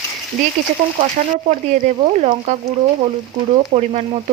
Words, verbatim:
দিয়ে কিছুক্ষণ কষানোর পর দিয়ে দেব লঙ্কা গুঁড়ো, হলুদ গুঁড়ো, পরিমাণ মতো